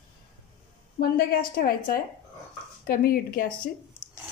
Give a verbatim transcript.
मंद गॅस ठेवायचा आहे, कमी हीट गॅसची.